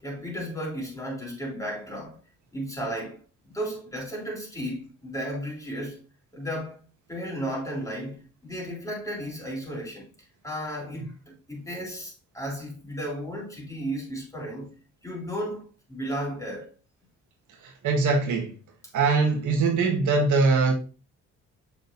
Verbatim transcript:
Yeah, Petersburg is not just a backdrop, it's alive. Those deserted streets, the bridges, the pale northern light, they reflected its isolation. Uh, it, it is as if the whole city is whispering, you don't belong there. Exactly. And isn't it that the